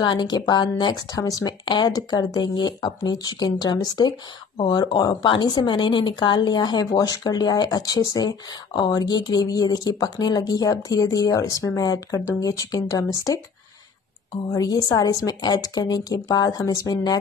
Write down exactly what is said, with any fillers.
लाने के बाद नेक्स्ट हम इसमें ऐड कर देंगे अपनी चिकन ड्रमस्टिक और, और पानी से मैंने इन्हें निकाल लिया है, वॉश कर लिया है अच्छे से। और ये ग्रेवी ये देखिए पकने लगी है अब धीरे धीरे, और इसमें मैं ऐड कर दूँगी चिकन ड्रमस्टिक। और ये सारे इसमें ऐड करने के बाद हम इसमें नेक्स्ट